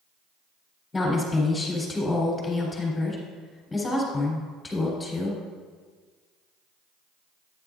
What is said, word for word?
Not Miss Binny, she was too old and ill-tempered. Miss Osborne, too old too.